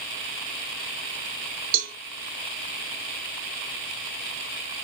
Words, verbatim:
(no speech)